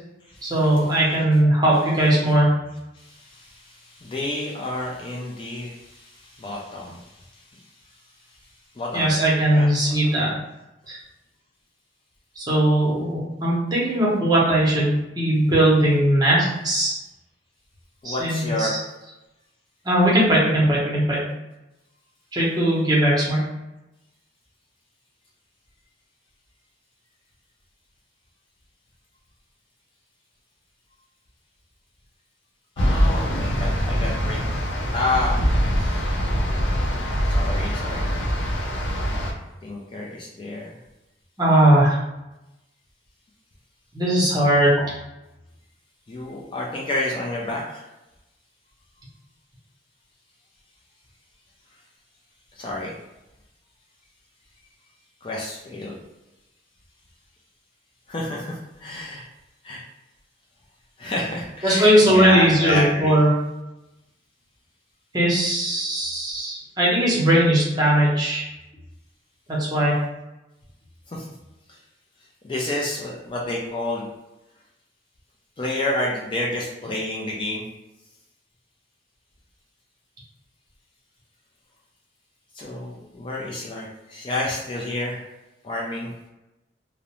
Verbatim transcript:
so I can help you guys more. They are in the bottom, bottom Yes, I left. can Yeah, see bottom that. left. So I'm thinking of what I should be building next. What's your Since uh, we can fight, we can fight, we can fight. Try to give X more. Oh, okay, I got I got three. Ah, sorry, sorry. Tinker is there. Ah, this is hard. You our Tinker is on your back. Sorry, quest failed. That's why it's already Yeah, zero exactly. four. His, I think his brain is damaged. That's why. This is what what they call player are they're just playing the game. So where is Lark? Yeah, still here farming.